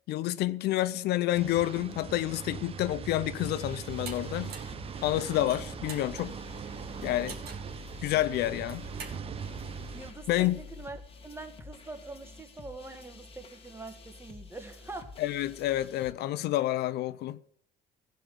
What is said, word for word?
Yıldız Teknik Üniversitesi'nde hani ben gördüm. Hatta Yıldız Teknik'ten okuyan bir kızla tanıştım ben orada. Anası da var. Bilmiyorum, çok yani güzel bir yer ya. Yıldız Ben Teknik Üniversitesi'nden kızla tanıştıysan o zaman Yıldız Teknik Üniversitesi iyidir. evet evet evet, anısı da var abi o okulun.